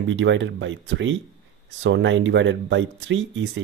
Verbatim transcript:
be divided by three. So nine divided by three is